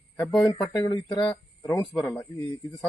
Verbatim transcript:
ಹೆಬ್ಬಾವಿನ ಪಟ್ಟೆಗಳು ಈ ತರ ರೌಂಡ್ಸ್ ಬರಲ್ಲ. ಈ ಇದು